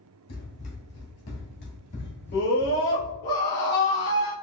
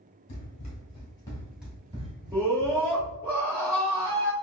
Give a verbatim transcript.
Oh!